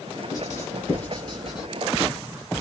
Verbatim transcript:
(no speech)